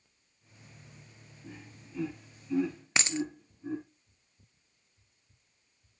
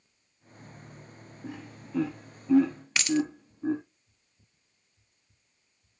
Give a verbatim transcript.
(no speech)